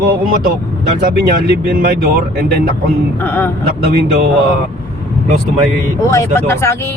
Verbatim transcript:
Ako kumatok dahil sabi niya leave in my door and then knock on uh -uh. knock the window uh -uh. close to my oh, close ay, the door.